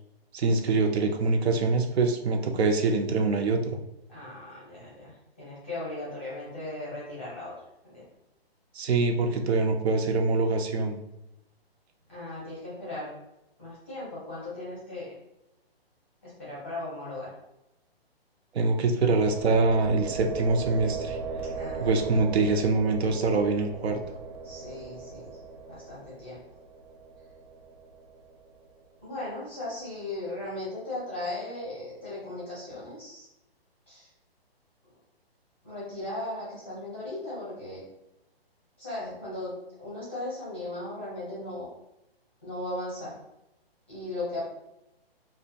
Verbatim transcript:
Si inscribió telecomunicaciones, pues me toca decir entre una y otra. Ah, ya, ya. Tienes que obligatoriamente retirar la otra. Entiendo. Sí, porque todavía no puedo hacer homologación. Ah, tienes que esperar más tiempo. ¿Cuánto tienes que esperar para homologar? Tengo que esperar hasta el séptimo semestre. Pues Ah, como te dije hace un momento, hasta ahora voy en el cuarto. sí, sí, bastante tiempo. Bueno, o sea, si realmente te atrae telecomunicaciones, retira la que estás viendo ahorita, porque, ¿sabes? Cuando uno está desanimado, realmente no, no va a avanzar. Y lo que